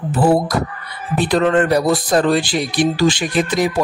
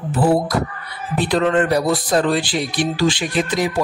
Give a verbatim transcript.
ভোগ বিতরণের ব্যবস্থা রয়েছে, কিন্তু সেক্ষেত্রে